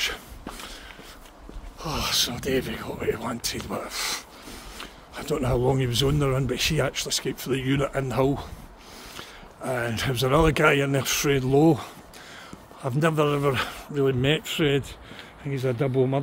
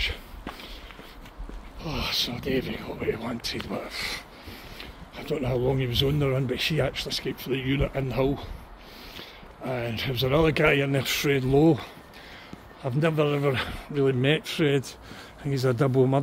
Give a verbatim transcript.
Oh, so Davey got what he wanted, but I don't know how long he was on the run, but he actually escaped for the unit in Hull. And there was another guy in there, Fred Lowe. I've never ever really met Fred. I think he's a double murder.